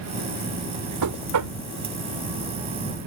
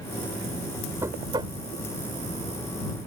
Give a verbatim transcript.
(no speech)